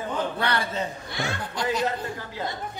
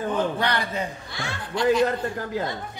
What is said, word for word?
Guarda, vuoi farti cambiare?